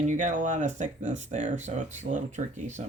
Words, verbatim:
And you got a lot of thickness there, so it's a little tricky. So.